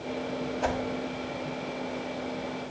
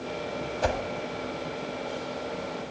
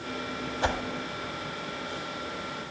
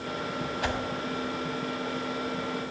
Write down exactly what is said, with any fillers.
(no speech)